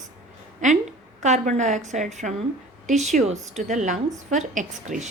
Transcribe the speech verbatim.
and carbon dioxide from tissues to the lungs for excretion.